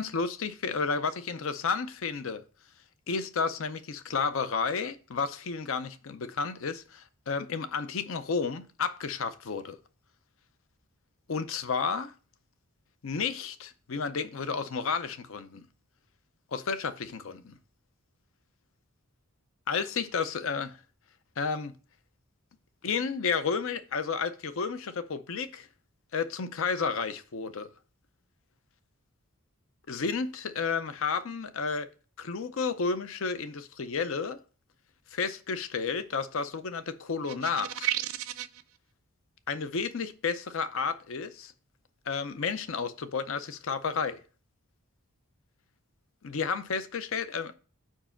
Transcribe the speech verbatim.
lustig, oder was ich interessant finde, ist, dass nämlich die Sklaverei, was vielen gar nicht bekannt ist, ähm, im antiken Rom abgeschafft wurde. Und zwar nicht, wie man denken würde, aus moralischen Gründen, aus wirtschaftlichen Gründen. Als sich das äh, ähm, in der Römisch, also als die Römische Republik äh, zum Kaiserreich wurde, sind, äh, haben äh, kluge römische Industrielle festgestellt, dass das sogenannte Kolonat eine wesentlich bessere Art ist, äh, Menschen auszubeuten als die Sklaverei. Die haben festgestellt, äh,